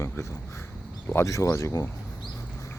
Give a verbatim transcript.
그래서 또 와주셔가지고